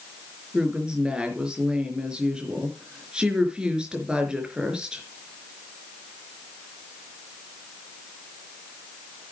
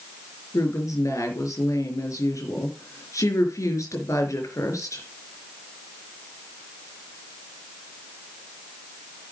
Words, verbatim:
Reuben's nag was lame as usual. She refused to budge at first.